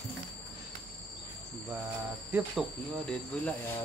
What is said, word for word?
Và tiếp tục nữa đến với lại